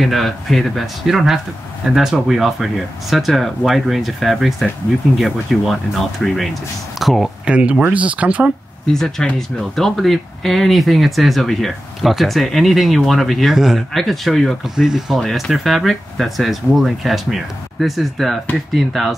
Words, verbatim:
gonna pay the best. You don't have to, and that's what we offer here. Such a wide range of fabrics that you can get what you want in all three ranges. Cool. And where does this come from? These are Chinese milled. Don't believe anything it says over here. You okay. could say anything you want over here. I could show you a completely polyester fabric that says wool and cashmere. This is the fifteen thousand